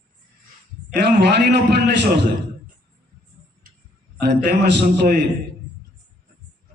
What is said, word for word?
એમ વાણીનો પણ નશો છે. અને તેમાં સંતોએ